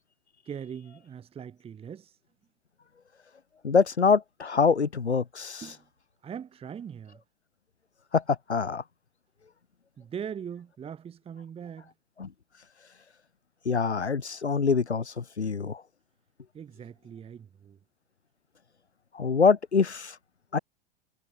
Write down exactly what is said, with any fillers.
caring uh, slightly less. That's not how it works. I am trying here. There you laugh is coming back. Yeah, it's only because of you. Exactly, I know. What if